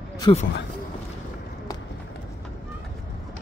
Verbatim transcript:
厕所。